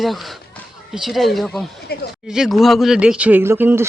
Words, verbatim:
দেখো কিছুটা এইরকম। এই যে গুহাগুলো দেখছো এগুলো কিন্তু